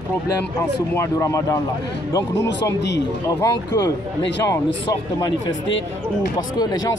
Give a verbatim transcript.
problème en ce mois de Ramadan-là. Donc nous nous sommes dit, avant que les gens ne sortent manifester, ou parce que les gens